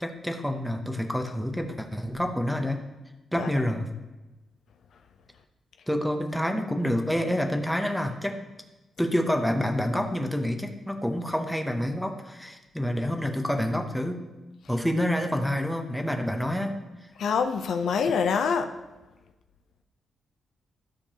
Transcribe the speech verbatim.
chắc chắc hôm nào tôi phải coi thử cái bản gốc của nó đã. Black Mirror tôi coi bên Thái nó cũng được, ấy, ấy là bên Thái nó làm chắc, tôi chưa coi bản bản bản gốc nhưng mà tôi nghĩ chắc nó cũng không hay bằng bản gốc, nhưng mà để hôm nào tôi coi bản gốc thử. Bộ phim nó ra tới phần hai đúng không, nãy bà bạn nói á? Không, phần mấy rồi đó.